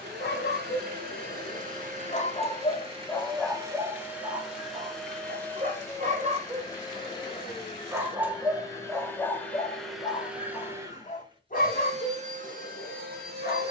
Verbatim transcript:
(no speech)